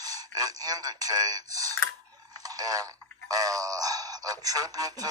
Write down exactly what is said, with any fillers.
It indicates an uh, attributed